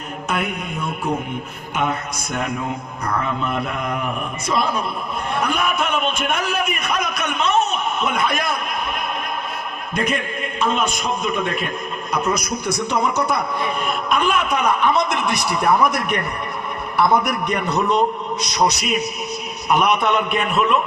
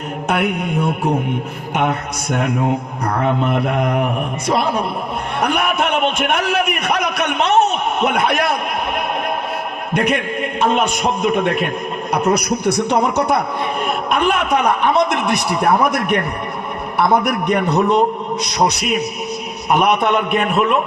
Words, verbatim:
আইয়ুকুম আহসানু আমালা। সুবহানাল্লাহ। আল্লাহ তাআলা বলছেন আল্লাযী খালাকাল মাউত ওয়াল হায়াত। দেখেন আল্লাহর শব্দটা দেখেন, আপনারা শুনতেছেন তো আমার কথা? আল্লাহ তাআলা আমাদের দৃষ্টিতে, আমাদের জ্ঞানে, আমাদের জ্ঞান হলো সসীম, আল্লাহ তাআলার জ্ঞান হলো